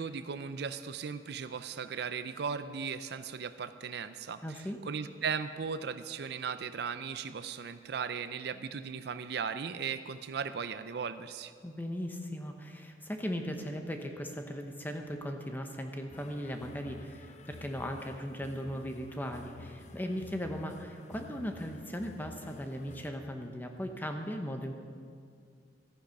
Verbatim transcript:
di come un gesto semplice possa creare ricordi e senso di appartenenza. Ah sì? Con il tempo, tradizioni nate tra amici possono entrare nelle abitudini familiari e continuare poi ad evolversi. Benissimo. Sai che mi piacerebbe che questa tradizione poi continuasse anche in famiglia, magari, perché no, anche aggiungendo nuovi rituali. E mi chiedevo, ma quando una tradizione passa dagli amici alla famiglia, poi cambia il modo in